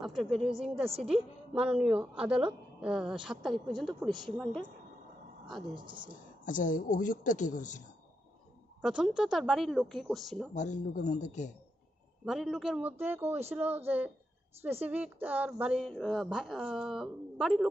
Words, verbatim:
After পেরিউজিং the CD মাননীয় আদালত সাত তারিখ পর্যন্ত পুলিশ রিমান্ডের আদেশ দিয়েছেন। আচ্ছা, অভিযোগটা কে করেছিল? প্রথম তো তার বাড়ির লোকই করছিল। বাড়ির লোকের মধ্যে কে? বাড়ির লোকের মধ্যে হয়েছিল যে স্পেসিফিক তার বাড়ির বাড়ির লোক